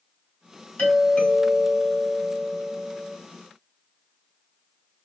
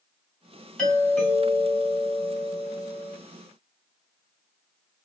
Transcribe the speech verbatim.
(no speech)